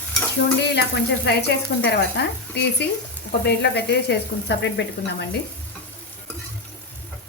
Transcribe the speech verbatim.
చూడండి, ఇలా కొంచెం ఫ్రై చేసుకున్న తర్వాత తీసి ఒక ప్లేట్లో గట్టిగా చేసుకుని సపరేట్ పెట్టుకుందామండి.